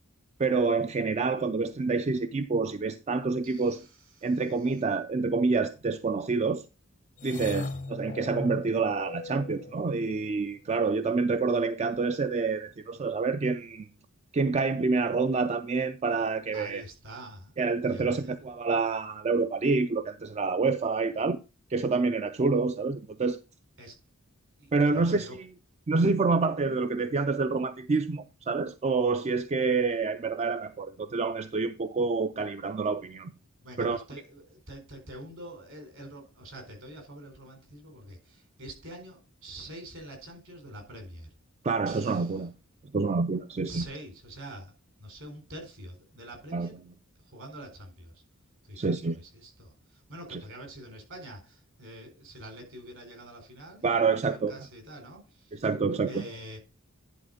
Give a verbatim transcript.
pero en general, cuando ves treinta y seis equipos y ves tantos equipos, entre, comita, entre comillas, desconocidos, dices, o sea, ¿en qué se ha convertido la, la Champions, ¿no? Y claro, yo también recuerdo el encanto ese de decir, o sea, a ver quién, quién cae en primera ronda también para que, que el tercero se jugaba la, la Europa League, lo que antes era la UEFA y tal, que eso también era chulo, ¿sabes? Entonces, es... pero no sé si no sé si forma parte de lo que te decía antes del romanticismo, ¿sabes? O si es que en verdad era mejor. Entonces aún estoy un poco calibrando la opinión. Bueno, pero te, te, te, te hundo el, el, o sea, te doy a favor del romanticismo porque este año seis en la Champions de la Premier. Claro, esto es una locura. Esto es una locura, sí, sí. Seis, o sea, no sé, un tercio de la Premier claro. jugando a la Champions. Sí, sí. ¿Qué es esto? Bueno, que sí. podría haber sido en España. Eh, si el Atleti hubiera llegado a la final. Claro, exacto. Y tal, ¿no? Exacto, exacto. Eh,